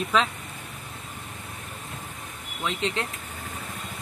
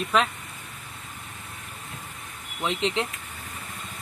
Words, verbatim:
Y K K